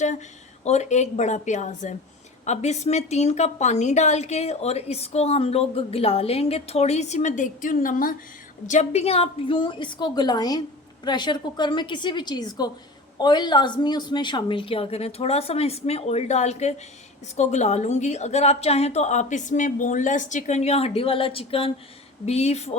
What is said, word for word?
है और एक बड़ा प्याज है। अब इसमें तीन कप पानी डाल के और इसको हम लोग गला लेंगे। थोड़ी सी मैं देखती हूँ नमक, जब भी आप यूँ इसको गलाएं प्रेशर कुकर में किसी भी चीज़ को, ऑयल लाजमी उसमें शामिल किया करें। थोड़ा सा मैं इसमें ऑयल डाल के इसको गला लूँगी। अगर आप चाहें तो आप इसमें बोनलेस चिकन या हड्डी वाला चिकन, बीफ